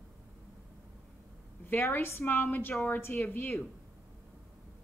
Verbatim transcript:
Very small majority of you.